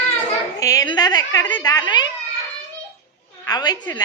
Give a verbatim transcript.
ఏందది ఎక్కడిది దానివి అవి ఇచ్చింది